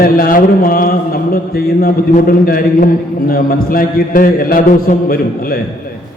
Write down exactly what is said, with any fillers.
എല്ലാവരും ആ നമ്മൾ ചെയ്യുന്ന ബുദ്ധിമുട്ടുകളും കാര്യങ്ങളും മനസ്സിലാക്കിയിട്ട് എല്ലാ ദിവസവും വരും അല്ലേ?